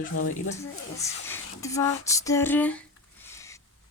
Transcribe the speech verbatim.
Już mamy ile? Dwa, cztery,